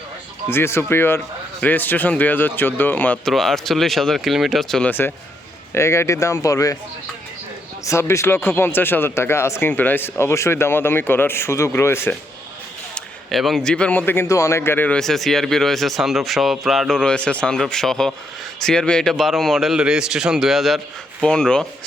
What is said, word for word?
জি সুপ্রিয়র registration দুই হাজার চোদ্দো, মাত্র আটচল্লিশ হাজার কিলোমিটার চলেছে। এই গাড়িটির দাম পড়বে ছাব্বিশ লক্ষ পঞ্চাশ হাজার টাকা আস্কিং প্রাইস। অবশ্যই দামাদামি করার সুযোগ রয়েছে। এবং জিপের মধ্যে কিন্তু অনেক গাড়ি রয়েছে, সিআরবি রয়েছে সানরুফ সহ, প্রাডো রয়েছে সানরুফ সহ। সিআরবি এটা বারো মডেল, রেজিস্ট্রেশন দুই হাজার পনেরো।